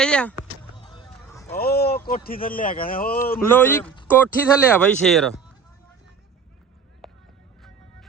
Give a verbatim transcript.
ਜਾ ਓ ਕੋਠੀ ਥੱਲੇ ਆ ਕਹਿੰਦੇ ਓ ਲੋ ਜੀ ਕੋਠੀ ਥੱਲੇ ਆ ਬਾਈ ਸ਼ੇਰ